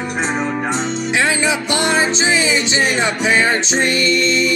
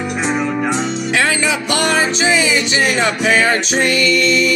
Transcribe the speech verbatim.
And the partridge in a pear tree.